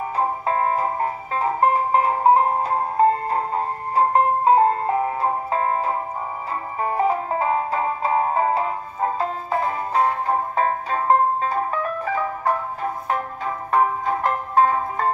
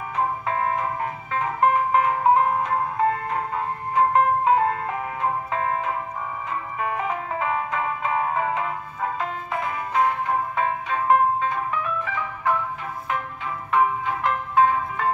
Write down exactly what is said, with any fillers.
(no speech)